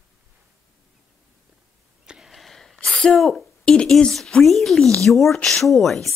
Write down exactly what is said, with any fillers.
So it is really your choice